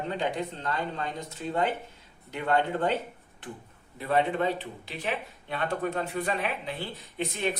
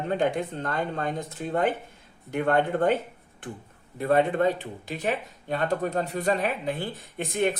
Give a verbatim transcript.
में date is nine minus three Y divided by two divided by two. ठीक है, यहाँ तो कोई कंफ्यूजन है नहीं। इसी एक